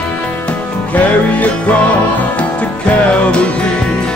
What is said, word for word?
Carry your cross to Calvary.